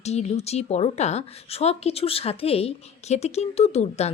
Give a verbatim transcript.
রুটি লুচি পরোটা সব কিছুর সাথেই খেতে কিন্তু দুর্দান্ত।